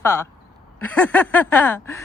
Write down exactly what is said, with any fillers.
ค่ะ